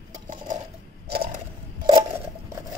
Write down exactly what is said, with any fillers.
(no speech)